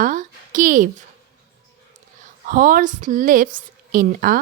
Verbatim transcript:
a cave. Horse lives in a